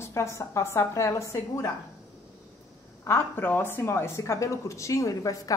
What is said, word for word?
passar para ela segurar. A próxima, ó, esse cabelo curtinho, ele vai ficar